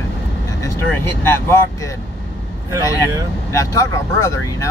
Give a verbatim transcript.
and started hitting that vodka. And, Hell and, yeah. And I was talking to my brother, you know,